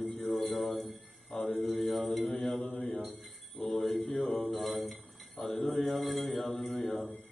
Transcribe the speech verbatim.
Thank you, O God. Hallelujah, hallelujah, hallelujah. Glory to you, O God. Hallelujah, hallelujah, hallelujah.